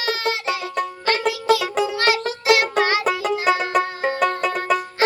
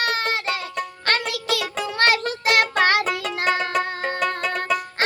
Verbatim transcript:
(no speech)